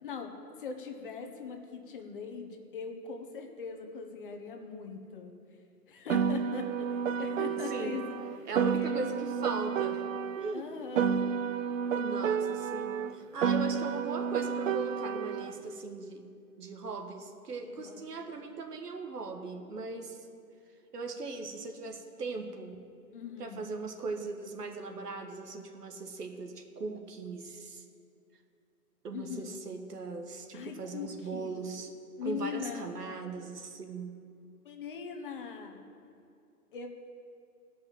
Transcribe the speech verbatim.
Não, se eu tivesse uma KitchenAid, eu com certeza cozinharia muito. Sim, é a única coisa que falta. Nossa, sim. Ah, eu acho que é uma boa coisa pra colocar numa lista, assim, de, de hobbies. Porque cozinhar pra mim também é um hobby, mas eu acho que é isso. Se eu tivesse tempo uhum. pra fazer umas coisas mais elaboradas, assim, tipo umas receitas de cookies... Umas uhum. receitas, tipo, Ai, fazer uns bolos Menina. com várias camadas, assim. Menina! Eu